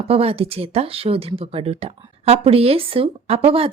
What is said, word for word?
అపవాది చేత శోధింపబడుట. అప్పుడు యేసు అపవాది